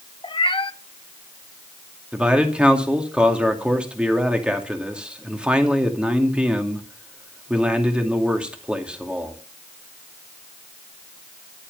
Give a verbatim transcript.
Divided counsels caused our course to be erratic after this, and finally at nine p m we landed in the worst place of all.